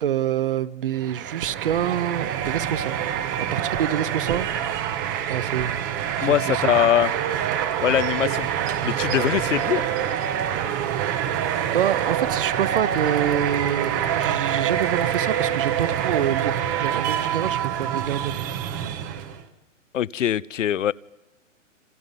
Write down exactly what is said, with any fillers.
Euh, mais jusqu'à Dressrosa. À partir de Dressrosa, ah, c'est... Moi, ça t'a... Ouais, l'animation. Mais tu devrais essayer de lire. Bah, en fait, je suis pas fan de... J'ai jamais vraiment fait ça parce que j'aime pas trop euh, lire. En général, je préfère regarder. Ok, ok, ouais.